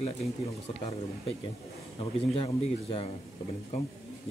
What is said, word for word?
lại lên thì lòng sốt cao rồi bóng tệ kém. Nào cái dính ra không đi cái chả của mình không